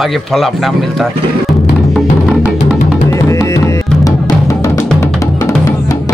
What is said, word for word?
आगे फल अपने आप मिलता है।